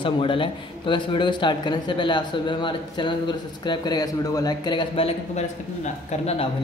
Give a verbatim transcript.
सा मॉडल है। तो इस वीडियो को स्टार्ट करने से पहले आप सभी हमारे चैनल को सब्सक्राइब करेगा, इस वीडियो को लाइक करेगा, इस बेल आइकन को प्रेस करना ना भूलें।